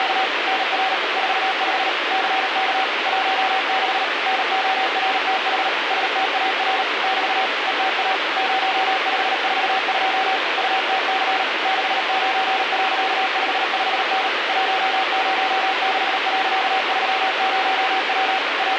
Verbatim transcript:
(no speech)